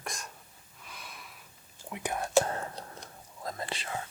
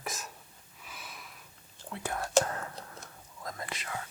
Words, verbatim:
We got lemon shark.